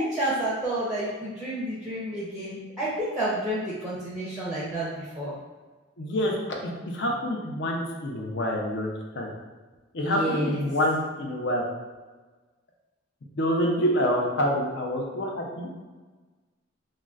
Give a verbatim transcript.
chance at all that you could dream the dream again? I think I've dreamt a continuation like that before. Yes, it, it happens once in a while, you understand? It happens Yes. once in a while. There was a dream I was having. I was so happy.